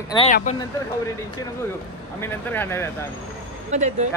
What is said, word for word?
नाही आपण नंतर खाऊ रे, टेन्शन नको घेऊ, आम्ही नंतर खाणार आहे आता.